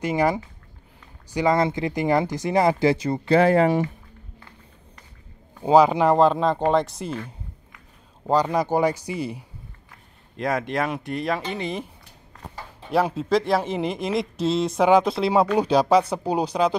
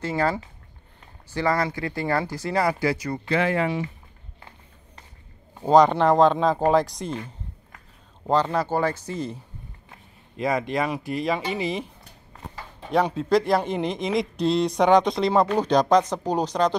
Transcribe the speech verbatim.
keritingan, silangan keritingan. Di sini ada juga yang warna-warna koleksi, warna koleksi. Ya, yang di yang ini, yang bibit yang ini, ini di seratus lima puluh dapat sepuluh, seratus